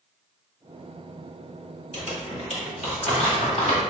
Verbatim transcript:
(no speech)